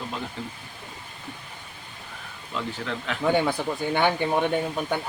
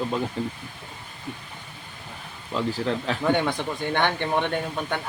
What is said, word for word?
Bagan. Wagi si Rad. Mo na masako sa inahan kay mo ra day ng pantan